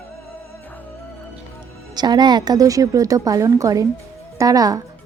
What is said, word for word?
যারা একাদশী ব্রত পালন করেন তারা